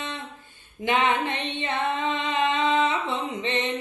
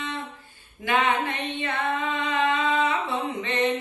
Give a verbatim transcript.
నానయ్యా